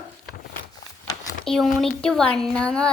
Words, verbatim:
unit one എന്ന്